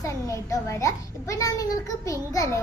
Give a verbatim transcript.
തന്നെയായിട്ടോ വരാം. ഇപ്പൊ ഞാൻ നിങ്ങൾക്ക് പിങ്ക് അല്ലേ